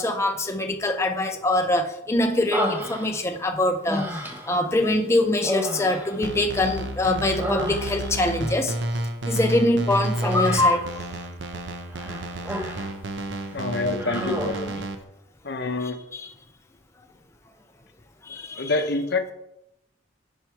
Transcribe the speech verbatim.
harms medical advice or uh, inaccurate information about uh, uh, preventive measures uh, to be taken uh, by the public health challenges. Is there any point from your side? Uh, yeah, thank you. Um, the impact